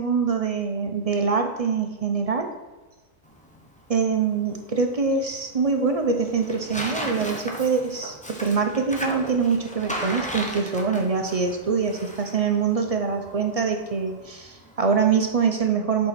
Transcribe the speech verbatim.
mundo de- del arte en general, em, creo que es muy bueno que te centres en ello y a ver si puedes, porque el marketing también tiene mucho que ver con esto, incluso, bueno, ya si estudias, si estás en el mundo, te darás cuenta de que ahora mismo es el mejor momento